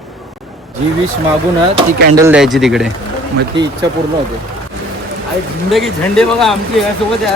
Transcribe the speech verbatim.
जी wish मागू ना ती कॅन्डल द्यायची तिकडे, मग ती इच्छा पूर्ण होते. जिंदगी झंडे बघा आमची यासोबत